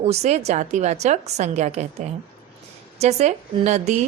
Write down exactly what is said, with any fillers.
उसे जातिवाचक संज्ञा कहते हैं। जैसे नदी